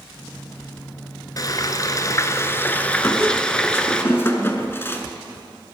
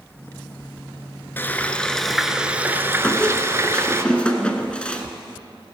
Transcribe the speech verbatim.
(no speech)